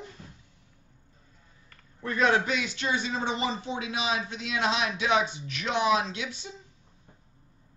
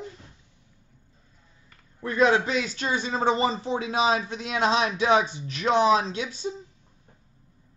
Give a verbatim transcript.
We've got a base jersey number to one forty-nine for the Anaheim Ducks, John Gibson.